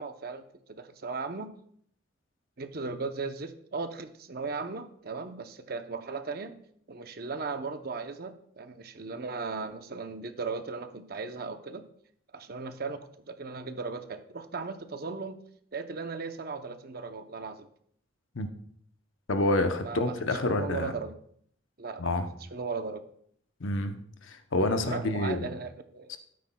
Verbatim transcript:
وفعلا كنت داخل ثانوية عامة، جبت درجات زي الزفت. اه دخلت ثانوية عامة تمام، بس كانت مرحلة تانية ومش اللي أنا برضو عايزها، فاهم؟ مش اللي أنا مثلا دي الدرجات اللي أنا كنت عايزها أو كده، عشان أنا فعلا كنت متأكد إن أنا هجيب درجات حلوة. رحت عملت تظلم، لقيت إن أنا ليا سبعة وثلاثين درجة والله العظيم. مم. طب هو ما خدتهم ما في خدتش الآخر منهم ولا ولا؟ درجة. لا ما اه. خدتش منهم ولا درجة. امم. هو أنا فاهم؟ صاحبي وعادي يعني.